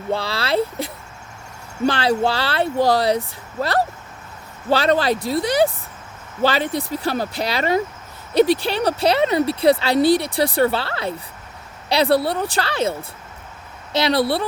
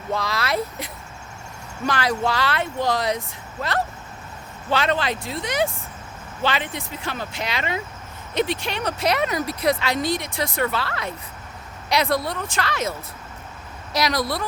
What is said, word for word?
why. My why was, well, why do I do this? Why did this become a pattern? It became a pattern because I needed to survive as a little child. And a little